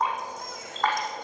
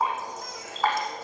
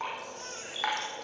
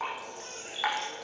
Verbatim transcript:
(no speech)